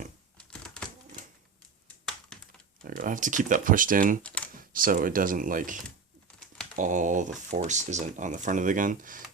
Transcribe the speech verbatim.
There we go. I have to keep that pushed in so it doesn't, like, all the force isn't on the front of the gun.